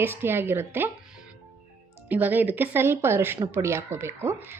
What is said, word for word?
ಟೇಸ್ಟಿಯಾಗಿರುತ್ತೆ. ಇವಾಗ ಇದಕ್ಕೆ ಸ್ವಲ್ಪ ಅರಿಶಿನ ಪುಡಿ ಹಾಕೋಬೇಕು.